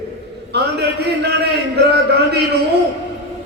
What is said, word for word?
ਆਂਦੇ ਜੀ ਇਹਨਾਂ ਨੇ ਇੰਦਰਾ ਗਾਂਧੀ ਨੂੰ